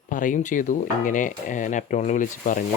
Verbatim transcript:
പറയും ചെയ്തു, ഇങ്ങനെ നെപ്റ്റൂണിൽ വിളിച്ച് പറഞ്ഞു.